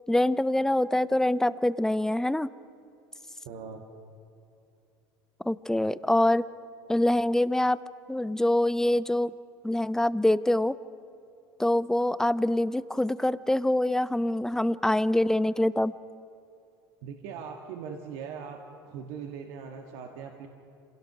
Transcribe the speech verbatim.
Rent वगैरह होता है तो रेंट आपका इतना ही है है ना? हाँ। ओके। और लहंगे में आप जो ये जो लहंगा आप देते हो तो वो आप डिलीवरी खुद करते हो या हम हम आएंगे लेने के लिए तब? देखिए आपकी मर्जी है, आप खुद लेने आना चाहते हैं अपनी